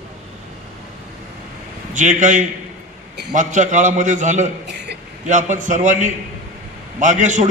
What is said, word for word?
जे काही मागच्या काळामध्ये झालं ते आपण सर्वांनी मागे सोडून